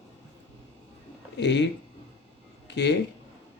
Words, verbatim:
eight কে